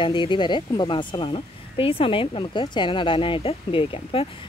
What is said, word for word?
ഏഴാം തീയതി വരെ കുംഭമാസമാണ്. അപ്പോൾ ഈ സമയം നമുക്ക് ചേന നടാനായിട്ട് ഉപയോഗിക്കാം. അപ്പോൾ